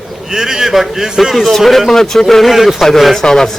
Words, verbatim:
Yeri bak geziyoruz. Peki spor yapmadan çocuklara ne gibi faydalar sağlarsın?